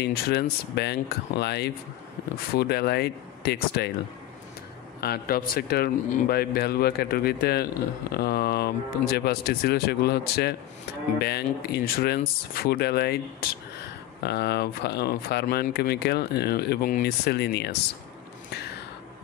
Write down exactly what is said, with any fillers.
insurance, bank, life, food allied, textile. R top sector by value বা ক্যাটাগরিতে যে পাঁচটি ছিল সেগুলো হচ্ছে bank, insurance, food allied, Pharma and chemical এবং মিসেলিনিয়াস।